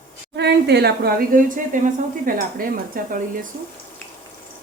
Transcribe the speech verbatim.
Friend તેલ આપણું આવી ગયું છે, તેમાં સૌથી પહેલાં આપણે મરચાં તળી લેશું।